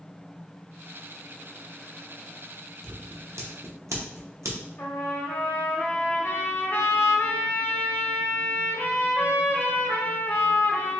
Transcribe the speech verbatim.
(no speech)